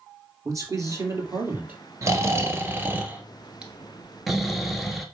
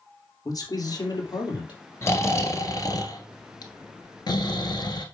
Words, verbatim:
What squeezes him into Parliament?